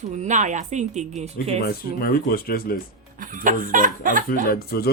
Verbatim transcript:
Now you're saying it again. Stressful. Okay, my, my week was stressless. It was like I feel like so just